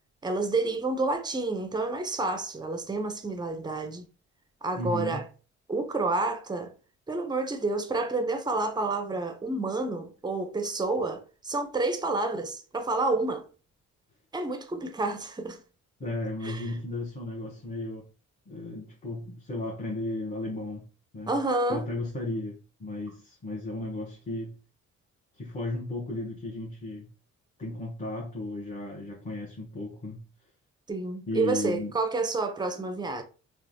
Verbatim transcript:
Elas derivam do latim, então é mais fácil, elas têm uma similaridade. Uhum. Agora, o croata, pelo amor de Deus, para aprender a falar a palavra humano ou pessoa, são três palavras para falar uma. É muito complicado. É, eu imagino que deve ser um negócio meio, eh, tipo, sei lá, aprender alemão, né? Eu Aham, até gostaria, mas, mas é um negócio que, que foge um pouco ali do que a gente tem contato ou já, já conhece um pouco, né? sim. E você, E qual que é a sua próxima viagem?